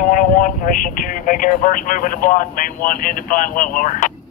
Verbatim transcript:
one oh one, permission to make air burst move in the block, main one, head to find level, over.